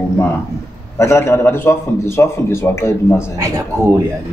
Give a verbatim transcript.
uma kahle kahle ngathi siwafundiswa siwafundiswa waqeda uma ze akakhulu yani